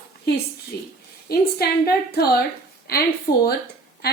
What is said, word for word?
history. In standard third and fourth